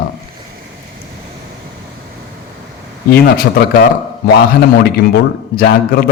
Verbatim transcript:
ഈ നക്ഷത്രക്കാർ വാഹനമോടിക്കുമ്പോൾ ജാഗ്രത